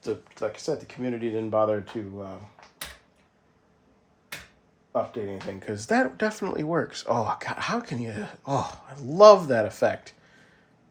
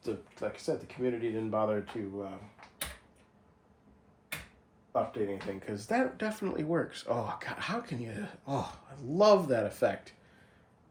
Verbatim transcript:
the like I said, the community didn't bother to uh, update anything, because that definitely works. Oh God, how can you? Oh, I love that effect.